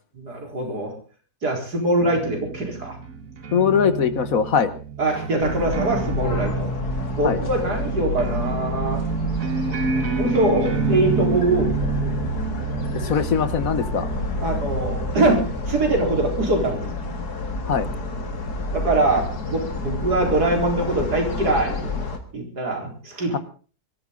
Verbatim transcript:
なるほど。じゃあ、スモールライトで OK ですか？スモールライトでいきましょう。はい。あ、いや、中村さんはスモールライト。僕は何しようかな。もしろ、ペイントボール。それ知りません。何ですか？あの、すべてのことが嘘になるんです。はい。だから、僕はドラえもんのこと大嫌いって言ったら、好き。